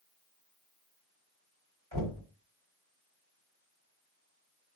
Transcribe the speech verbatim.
(no speech)